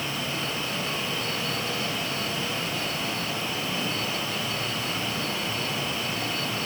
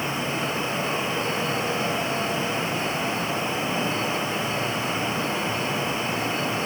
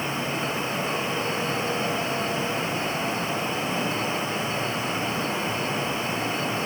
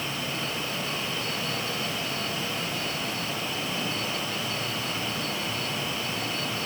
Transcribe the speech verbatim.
(no speech)